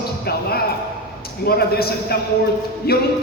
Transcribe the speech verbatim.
que lá, uma hora dessa ele está morto. E eu não